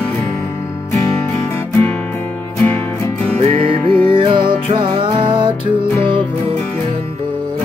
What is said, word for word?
Baby, I'll try to love again, but